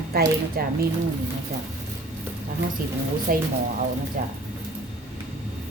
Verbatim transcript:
ไก่นะจ๊ะเมนูนี้นะจ๊ะถ้าห้าสิบหมูใส่หม้อเอานะจ๊ะ